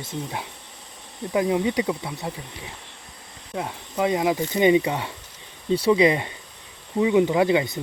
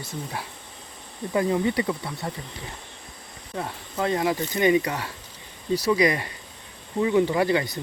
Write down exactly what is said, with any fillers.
있습니다. 일단 요 밑에 것부터 한번 살펴볼게요. 자, 바위 하나 더 쳐내니까 이 속에 굵은 도라지가 있습니다.